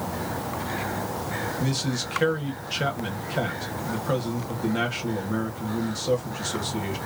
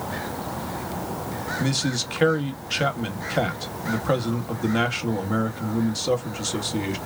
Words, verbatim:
Missus Carrie Chapman Catt, the president of the National American Women's Suffrage Association.